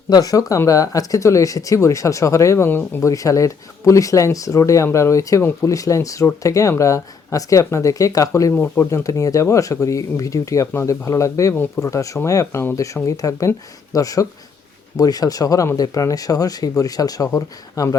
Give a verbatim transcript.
দর্শক, আমরা আজকে চলে এসেছি বরিশাল শহরে এবং বরিশালের পুলিশ লাইন্স রোডে আমরা রয়েছি এবং পুলিশ লাইন্স রোড থেকে আমরা আজকে আপনাদেরকে কাকলির মোড় পর্যন্ত নিয়ে যাব। আশা করি ভিডিওটি আপনাদের ভালো লাগবে এবং পুরোটার সময় আপনারা আমাদের সঙ্গেই থাকবেন। দর্শক, বরিশাল শহর আমাদের প্রাণের শহর, সেই বরিশাল শহর আমরা